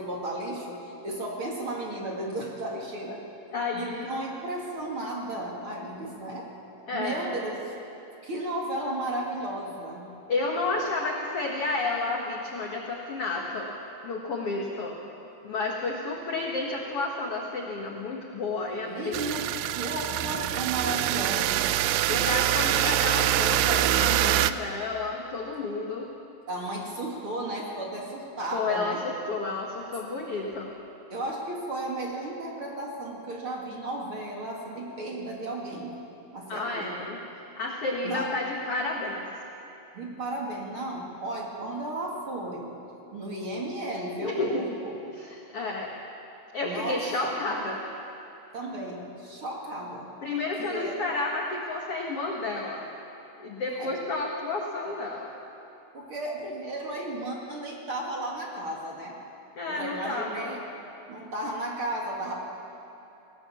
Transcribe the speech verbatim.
botar lixo, eu só penso na menina dentro da lixeira. Ai, não impressionada Alice, né? É. Meu Deus, que novela maravilhosa. Eu não achava que seria ela a vítima de assassinato no começo, mas foi surpreendente a atuação da Celina, muito boa. E a Celina, que atuação maravilhosa. Ela, todo mundo. A mãe que surtou, né? Ficou até surtada. Foi, ela né? surtou, ela surtou bonito. Eu acho que foi a melhor interpretação que eu já vi em novela, assim, de perda de alguém. A ah, é. A Celina tá de parabéns. De parabéns, não. Olha, quando ela foi no I M L, viu? É. Eu fiquei Nossa. chocada. Também, chocada. Primeiro que eu não esperava que fosse a irmã dela. E depois é. pela atuação dela. Porque primeiro a irmã também estava lá na casa, né? É, não estava. Não estava na casa, estava